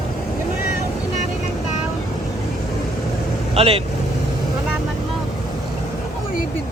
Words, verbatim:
Yung mga ordinary lang daw. Alin? Malaman mo. Ako ibig.